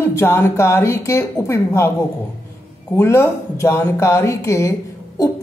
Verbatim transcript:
जानकारी के उप विभागों को कुल जानकारी के उप